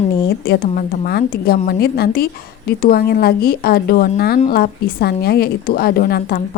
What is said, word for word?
menit ya teman-teman, tiga menit. Nanti dituangin lagi adonan lapisannya, yaitu adonan tanpa